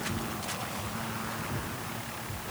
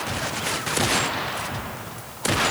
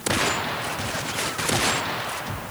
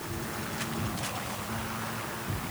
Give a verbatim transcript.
(no speech)